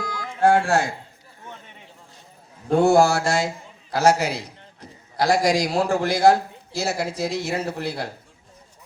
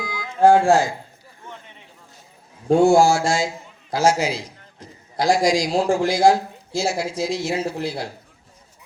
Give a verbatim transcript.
Third right. Do or die. கலக்கரி கலக்கரி மூன்று புள்ளிகள். கீழே கனிச்சேரி இரண்டு புள்ளிகள்.